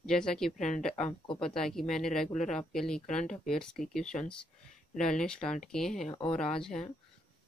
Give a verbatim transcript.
जैसा कि फ्रेंड आपको पता है कि मैंने रेगुलर आपके लिए करंट अफेयर्स के क्वेश्चंस डालने स्टार्ट किए हैं और आज है